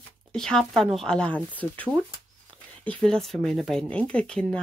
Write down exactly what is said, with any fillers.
ich habe da noch allerhand zu tun. Ich will das für meine beiden Enkelkinder